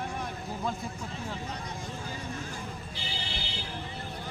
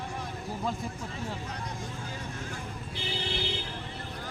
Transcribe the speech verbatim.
বল check করতে হবে।